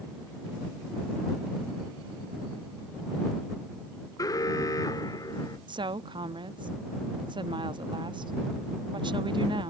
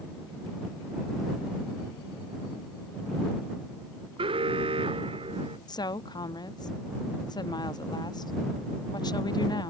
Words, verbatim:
"So, comrades," said Myles at last, "what shall we do now?"